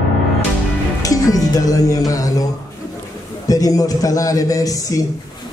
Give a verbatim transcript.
Chi guida la mia mano per immortalare versi